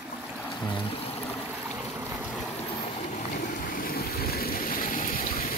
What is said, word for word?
Ayan.